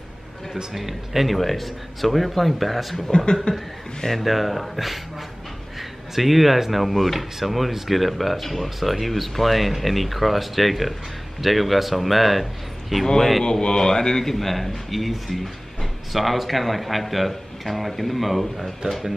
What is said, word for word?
with his hand. Anyways, so we were playing basketball, and uh, so you guys know Moody. So Moody's good at basketball. So he was playing, and he crossed Jacob. Jacob got so mad, he whoa, went. Whoa, whoa, whoa! I didn't get mad. Easy. So I was kind of like hyped up, kind of like in the mode. Hyped up in